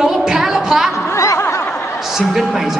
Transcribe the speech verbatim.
แพ้แล้วพังซิงเกิลใหม่